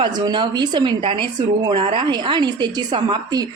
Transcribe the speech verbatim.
अजून वीस मिनिटाने सुरू होणार आहे आणि त्याची समाप्ती